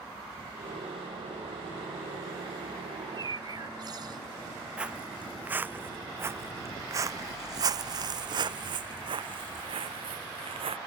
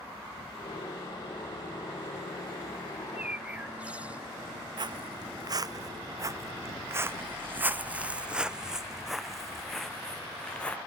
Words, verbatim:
(no speech)